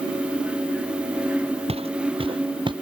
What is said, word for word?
(no speech)